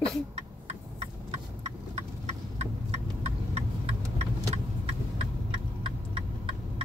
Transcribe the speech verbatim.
(no speech)